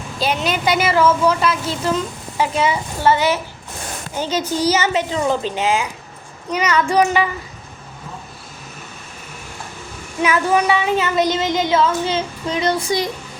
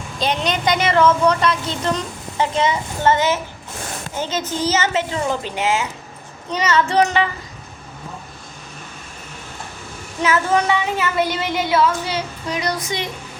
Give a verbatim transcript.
എന്നെ തന്നെ റോബോട്ടാക്കിയിട്ടും ഒക്കെ ഉള്ളത് എനിക്ക് ചെയ്യാൻ പറ്റുള്ളൂ. പിന്നെ ഇങ്ങനെ അതുകൊണ്ടാണ് പിന്നെ അതുകൊണ്ടാണ് ഞാൻ വലിയ വലിയ ലോങ് വീഡിയോസ്